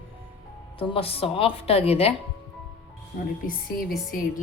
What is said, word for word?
ತುಂಬ ಸಾಫ್ಟಾಗಿದೆ ನೋಡಿ. ಬಿಸಿ ಬಿಸಿ ಇಡ್ಲಿ